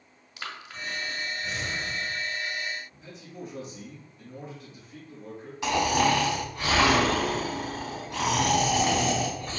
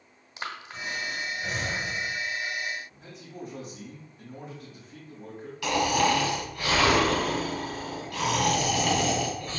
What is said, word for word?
Petit bourgeoisie, in order to defeat the worker